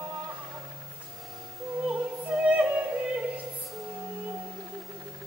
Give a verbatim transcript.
(no speech)